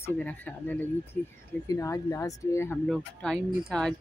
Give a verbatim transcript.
से मेरा ख्याल है लगी थी, लेकिन आज लास्ट डे है, हम लोग टाइम नहीं था आज